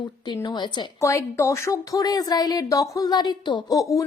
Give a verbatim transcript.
উত্তীর্ণ হয়েছে। কয়েক দশক ধরে ইসরায়েলের দখলদারিত্ব ও